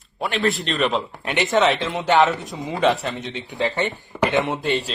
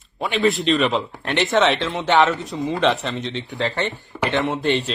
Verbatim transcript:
অনেক বেশি durable. And এছাড়া এটার মধ্যে আরো কিছু মুড আছে, আমি যদি একটু দেখাই, এটার মধ্যে এই যে